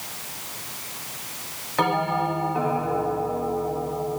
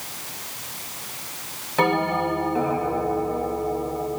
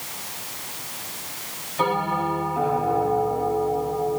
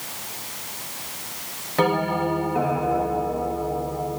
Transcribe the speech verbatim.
(no speech)